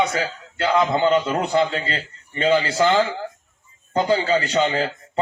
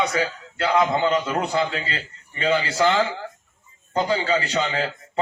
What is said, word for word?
है कि आप हमारा जरूर साथ देंगे। मेरा निशान पतंग का निशान है।